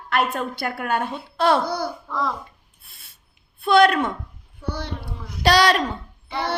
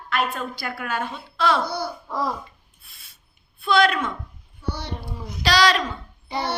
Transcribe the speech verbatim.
आयचा उच्चार करणार आहोत अ. Firm, term,